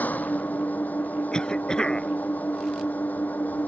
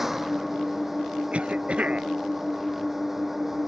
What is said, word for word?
(no speech)